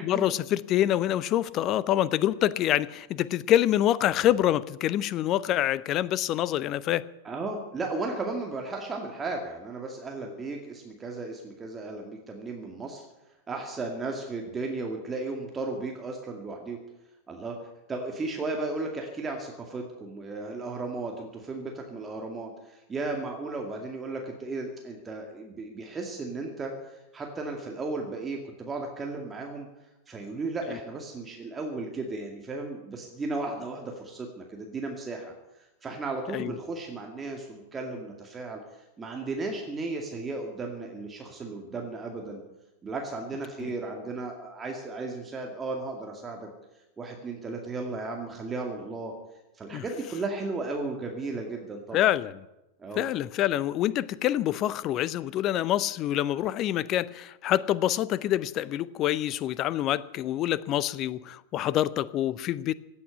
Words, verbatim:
برّه وسافرت هنا وهنا وشُفت آه طبعًا تجربتك يعني أنت بتتكلّم من واقع خبرة، ما بتتكلّمش من واقع كلام بس نظري، أنا فاهم. آه، لأ وأنا كمان ما بالحقش أعمل حاجة، يعني أنا بس أهلًا بيك، اسمي كذا، اسمي كذا، أهلًا بيك، أنت منين؟ من مصر، أحسن ناس في الدنيا، وتلاقيهم طاروا بيك أصلًا لوحديهم، الله! طب في شوية بقى يقول لك احكِ لي عن ثقافتكم، آآ الأهرامات، أنتم فين بيتك من الأهرامات، ياه معقولة! وبعدين يقول لك أنت إيه أنت ب بيحس إن أنت حتى أنا اللي في الأول ب إيه كنت باقعد أتكلم معاهم فيقولوا لي لأ أيوه. إحنا بس مش الأول كده يعني فاهم، بس ادينا واحدة واحدة فرصتنا كده، ادينا مساحة. فإحنا على طول أيوه. بنخش مع الناس ونتكلم ونتفاعل، ما عندناش نيّة سيئة قدّامنا الشخص اللي قدّامنا أبدًا، بالعكس عندنا أوكي. خير، عندنا عايز عايز مساعد، آه أنا هاقدر أساعدك، واحد، اتنين، تلاتة يالّا يا عم خلّيها على الله، فالحاجات دي كلّها حلوة أوي وجميلة جدًا طبعًا، فعلًا، آه، فعلًا، فعلًا، و وأنت بتتكلّم بفخر وعِزّة وبتقول أنا مصري ولمّا باروح أي مكان حتى ببساطة كده بيستقبلوك كويس ويتعاملوا معاك ويقول لك مصري و وحضرتك وفين بيت